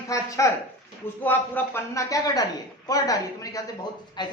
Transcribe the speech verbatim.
लिखा छर, उसको आप पूरा पन्ना क्या कर डालिए, पढ़ डालिए। तो मेरे ख्याल से बहुत ऐसे